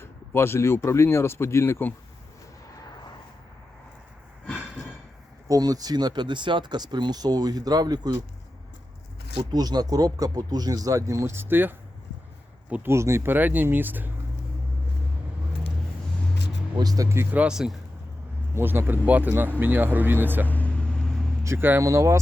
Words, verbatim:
важелі управління розподільником. Повноцінна п'ятдесятка з примусовою гідравлікою. Потужна коробка, потужні задні мости, потужний передній міст. Ось такий красень можна придбати на Міні-Агро Вінниця. Чекаємо на вас.